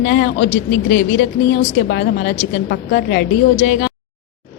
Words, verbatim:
है और जितनी ग्रेवी रखनी है। उसके बाद हमारा चिकन पककर रेडी हो जाएगा।